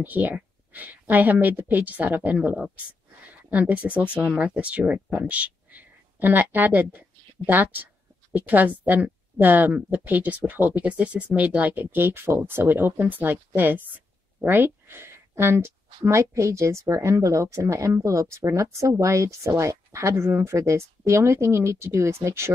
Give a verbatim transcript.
here. I have made the pages out of envelopes, and this is also a Martha Stewart punch. And I added that because then the, um, the pages would hold, because this is made like a gatefold, so it opens like this, right? And my pages were envelopes, and my envelopes were not so wide, so I had room for this. The only thing you need to do is make sure